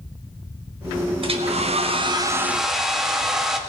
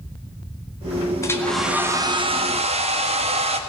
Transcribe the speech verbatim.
(no speech)